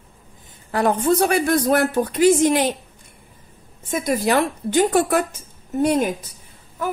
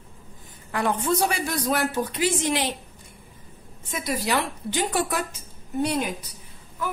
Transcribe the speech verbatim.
Alors, vous aurez besoin pour cuisiner cette viande d'une cocotte minute.